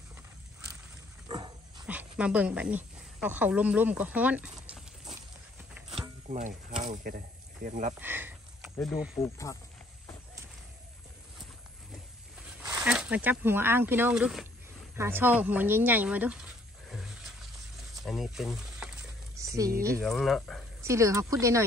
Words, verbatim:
มาเบิ่งแบบนี้เอาเข่าล่มๆก็ฮ้อนไม่ข้างก็ได้เตรียมรับแล้วดูปลูกผักอ่ะมาจับหัวอ่างพี่น้องดูหาช่อหัวใหญ่ๆมาดูอันนี้เป็นสีเหลืองเนาะสีเหลืองเขาพูดได้หน่อย